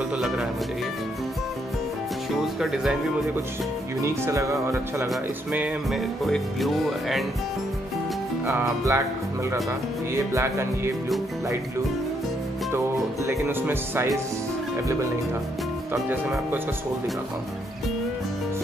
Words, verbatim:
तो लग रहा है मुझे ये शूज़ का डिज़ाइन भी मुझे कुछ यूनिक सा लगा और अच्छा लगा। इसमें मेरे को एक ब्लू एंड ब्लैक मिल रहा था, ये ब्लैक एंड ये ब्लू, लाइट ब्लू, तो लेकिन उसमें साइज़ अवेलेबल नहीं था। तो अब जैसे मैं आपको इसका सोल दिखाता हूँ।